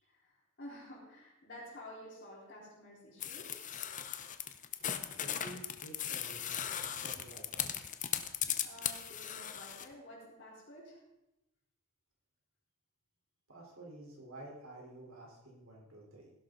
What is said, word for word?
That's how you solve customers' issues. It is everything. Just like that. Uh, speaking of Wi-Fi, what's the password? Password is why are you asking one two three?